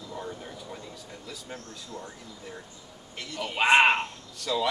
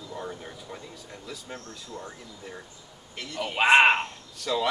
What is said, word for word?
who are in their twenties and list members who are in their eighties. Oh, wow. So I